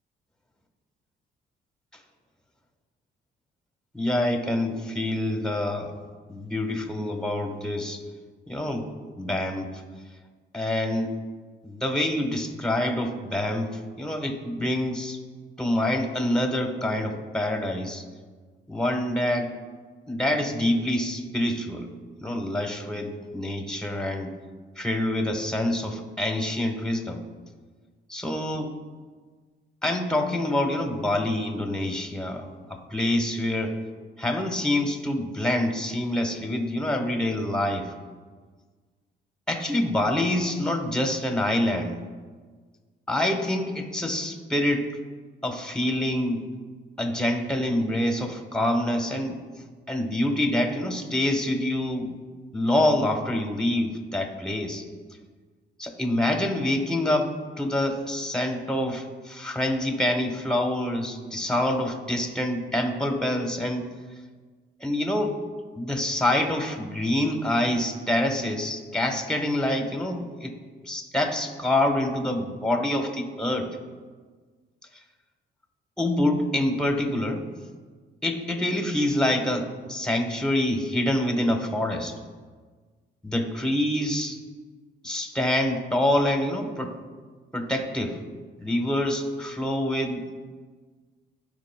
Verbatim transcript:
Yeah, I can feel the beautiful about this, you know, Banff. And the way you described of Banff, you know, it brings to mind another kind of paradise, one that that is deeply spiritual, you know, lush with nature and filled with a sense of ancient wisdom. So I'm talking about, you know, Bali, Indonesia, a place where heaven seems to blend seamlessly with, you know, everyday life. Actually, Bali is not just an island. I think it's a spirit, a feeling, a gentle embrace of calmness and and beauty that, you know, stays with you long after you leave that place. So imagine waking up to the scent of frangipani flowers, the sound of distant temple bells, and and you know the sight of green ice terraces cascading like, you know it steps carved into the body of the earth. Ubud in particular, it, it really feels like a sanctuary hidden within a forest. The trees stand tall and, you know pro- protective. Rivers flow with